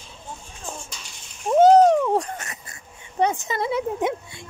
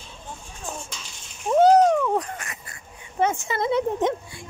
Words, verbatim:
Ben sana ne dedim?